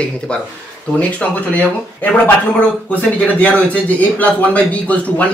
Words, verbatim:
দেখে নিতে পারো। তো নেক্সট অঙ্ক চলে যাবো। এরপরে পাঁচ নম্বর কোশ্চেনটি যেটা দেওয়া রয়েছে যে a plus one by B equals to one